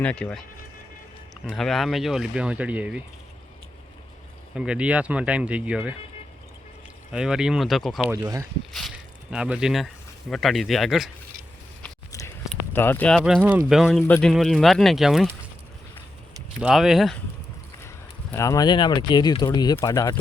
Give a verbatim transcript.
ના કહેવાય. અને હવે આમે જો ઓલી બે હું ચડી આવી કેમ કે દિયાસમાં ટાઈમ થઈ ગયો. હવે હવે વાર એમનો ધક્કો ખાવો જો હે આ બધીને વટાડી હતી આગળ. તો અત્યારે આપણે શું ભેણ બધીને ઓલી મારી નાખી આવણી તો આવે હે. આમાં જઈને આપણે કેરીઓ તોડવી છે પાડા હાટું.